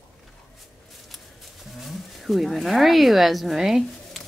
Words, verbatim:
Who even are you, Esme?